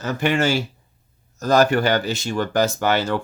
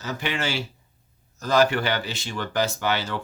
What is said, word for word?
apparently a lot of people have issue with Best Buy and their